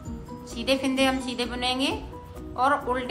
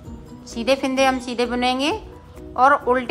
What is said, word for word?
सीधे फंदे हम सीधे बुनेंगे और उल्टे